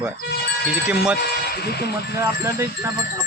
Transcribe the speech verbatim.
त्याची किंमत त्याची किंमत आपल्याला